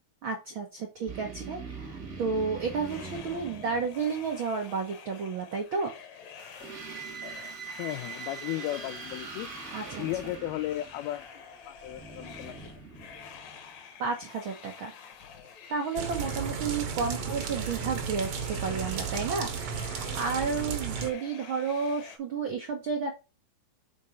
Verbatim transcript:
আচ্ছা, আচ্ছা ঠিক আছে। তো এটা হচ্ছে তুমি দার্জিলিং এ যাওয়ার বাজেটটা বললা, তাই তো? হ্যাঁ হ্যাঁ, দার্জিলিং যাওয়ার বাজেট বলেছি। আচ্ছা, দীঘা আচ্ছা। যেতে হলে আবার পাঁচ হাজার টাকার মতো লাগবে। পাঁচ হাজার টাকা। তাহলে তো মোটামুটি কম খরচে দীঘা ঘুরে আসতে পারি আমরা, তাই না? আর যদি ধরো শুধু এসব জায়গা